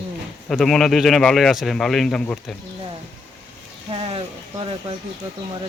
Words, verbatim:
তো তো মনে দুজনে ভালোই আছিলেন, ভালো ইনকাম করতেন। হ্যাঁ, পরে কয় কি তোমার